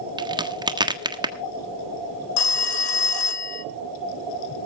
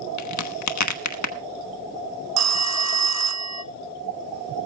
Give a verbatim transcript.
(no speech)